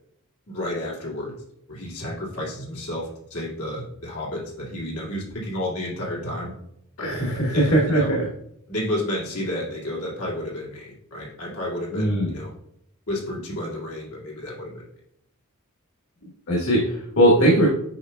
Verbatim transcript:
right afterwards, where he sacrifices himself to save the the hobbits that he, you know, he was picking all the entire time. And, you know, I think most men see that and they go, "That probably would have been me," right? I probably would have been, you know, whispered to by the rain, but maybe that would have been me. I see. Well, thank you